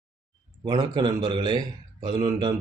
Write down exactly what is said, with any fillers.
வணக்க நண்பர்களே. பதினொன்றாம்